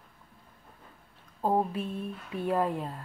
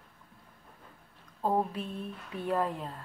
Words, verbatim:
Obi Piaya.